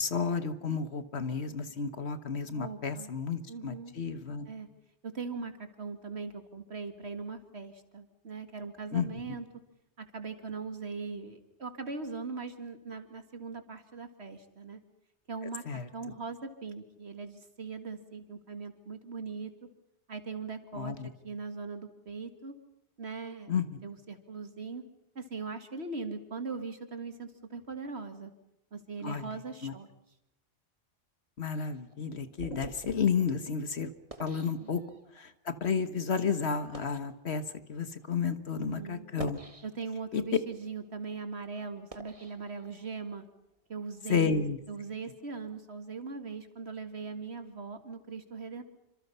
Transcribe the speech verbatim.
Acessório, como roupa mesmo, assim, coloca mesmo uma Roupa. peça muito Uhum. chamativa. É. Eu tenho um macacão também que eu comprei pra ir numa festa, né, que era um Uhum. casamento, acabei que eu não usei eu acabei usando, mas na na segunda parte da festa, né, que é um É macacão certo. rosa pink, ele é de seda, assim, tem um caimento muito bonito, aí tem um decote Olha. aqui na zona do peito, né, Uhum. tem um círculozinho, assim, eu acho ele lindo e quando eu visto eu também me sinto super poderosa. Assim, ele é Olha, rosa ma choque. Maravilha, que deve ser lindo, assim, você falando um pouco, dá pra ir visualizar a peça que você comentou no macacão. Eu tenho um outro E te vestidinho também amarelo, sabe aquele amarelo gema? Que eu usei Sei, eu usei sei. esse ano, só usei uma vez quando eu levei a minha avó no Cristo Redentor.